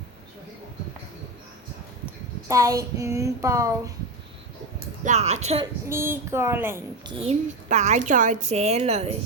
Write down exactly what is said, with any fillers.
第五步，拿出呢個零件擺在這裡。